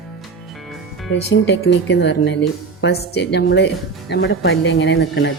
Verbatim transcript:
brushing technique എന്ന് പറഞ്ഞാൽ first നമ്മൾ നമ്മുടെ പല്ല് എങ്ങനെ നിൽക്കുന്നത്